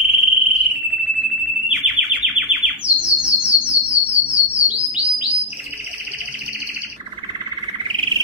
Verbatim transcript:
(no speech)